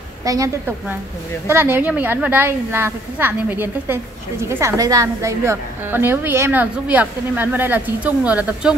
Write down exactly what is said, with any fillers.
Đây nhá, tiếp tục này. Tức là nếu như mình ấn vào đây là cái khách sạn thì phải điền cách tên địa chỉ khách sạn ở đây ra đây cũng được. Ừ. Còn nếu vì em là giúp việc cho nên ấn vào đây là Trí Trung rồi là tập trung.